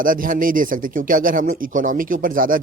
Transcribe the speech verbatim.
ज़्यादा ध्यान नहीं दे सकते, क्योंकि अगर हम लोग इकोनॉमी के ऊपर ज़्यादा